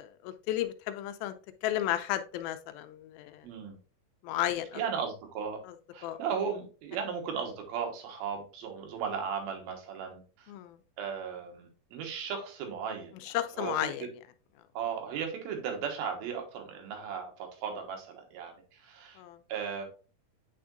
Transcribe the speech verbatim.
قُلت لي بتحب مثلًا تتكلم مع حد مثلًا إمم. معيّن أو يعني أصدقاء، أصدقاء، لأ هو حلو. يعني ممكن أصدقاء، صحاب، زم زملاء عمل مثلًا، إمم. آمم، مش شخص معيّن مش يعني، شخص هو فكرة معيّن يعني، آه. آه، هي فكرة دردشة عادية أكتر من إنها فضفضة مثلًا يعني، آه. آآ